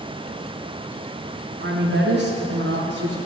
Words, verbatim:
I'm embarrassed that your officers